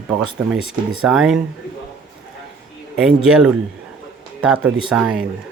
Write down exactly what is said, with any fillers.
Pa-customize ki design. Angel tattoo design.